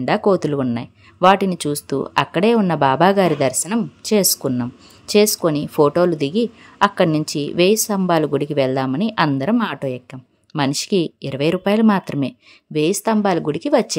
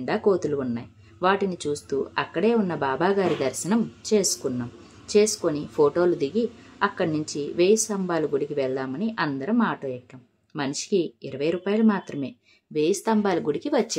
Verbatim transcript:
నిండా కోతులు ఉన్నాయి. వాటిని చూస్తూ అక్కడే ఉన్న బాబాగారి దర్శనం చేసుకున్నాం. చేసుకొని ఫోటోలు దిగి అక్కడి నుంచి వేయి స్తంభాల గుడికి వెళ్దామని అందరం ఆటో ఎక్కాం. మనిషికి ఇరవై రూపాయలు మాత్రమే. వేయి స్తంభాల గుడికి వచ్చే